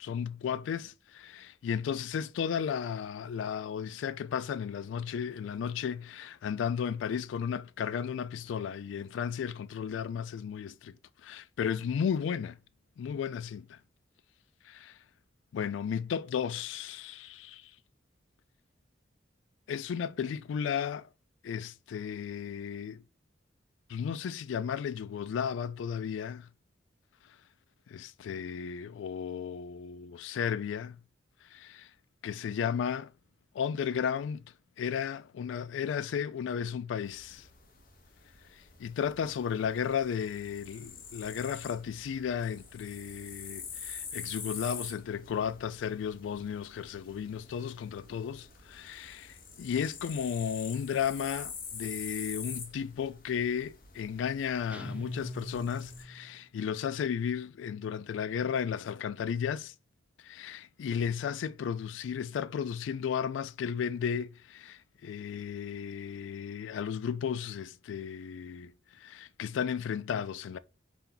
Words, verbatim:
son cuates, y entonces es toda la, la odisea que pasan en las noche, en la noche andando en París con una, cargando una pistola, y en Francia el control de armas es muy estricto, pero es muy buena, muy buena cinta. Bueno, mi top dos es una película, este, pues no sé si llamarle yugoslava todavía, este, o Serbia, que se llama Underground, era una, érase una vez un país, y trata sobre la guerra de la guerra fratricida entre ex yugoslavos, entre croatas, serbios, bosnios, herzegovinos, todos contra todos, y es como un drama de un tipo que engaña a muchas personas y los hace vivir en- durante la guerra en las alcantarillas, y les hace producir, estar produciendo armas que él vende eh, a los grupos este, que están enfrentados en la...